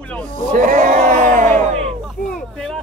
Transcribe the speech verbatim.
Sí.